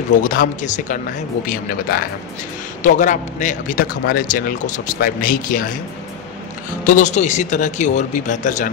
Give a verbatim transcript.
रोकथाम कैसे करना है वो भी हमने बताया है। तो अगर आपने अभी तक हमारे चैनल को सब्सक्राइब नहीं किया है तो दोस्तों इसी तरह की और भी बेहतर जानकारी